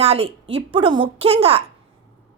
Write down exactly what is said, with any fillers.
చేయాలి. ఇప్పుడు ముఖ్యంగా